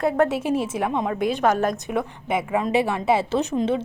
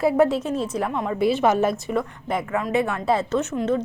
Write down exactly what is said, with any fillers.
একবার দেখে নিয়েছিলাম, আমার বেশ ভালো লাগছিলো। ব্যাকগ্রাউন্ডে গানটা এত সুন্দর